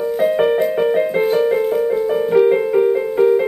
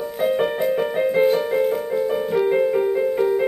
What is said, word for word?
(no speech)